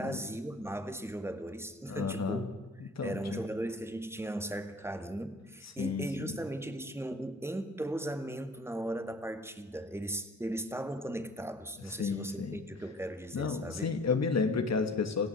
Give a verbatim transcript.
Brasil amava esses jogadores. Tipo, Então, eram tipo, jogadores que a gente tinha um certo carinho. E, e sim. justamente eles tinham um entrosamento na hora da partida. Eles eles estavam conectados. Não sei se Sim, você sim. entende o que eu quero dizer, Não, sabe? sim, eu me lembro que as pessoas